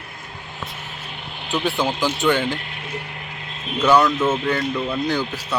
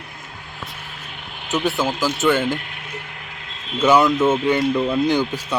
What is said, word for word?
చూపిస్తాం మొత్తం చూడండి. గ్రౌండ్ గ్రైండ్ అన్నీ చూపిస్తాం.